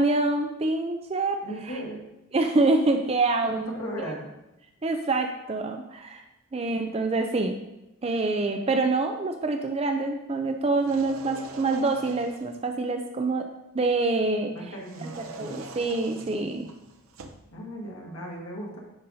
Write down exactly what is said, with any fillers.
Bien, pinche. ¿Qué hago? Exacto. Eh, Entonces sí. Eh, pero no, los perritos grandes, donde todos son los más, más dóciles, más fáciles como de hacer todo. Sí, sí. Ah, ya, a mí me gusta.